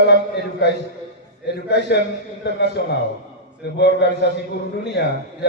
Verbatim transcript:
Dalam edukasi, education internasional, sebuah organisasi guru dunia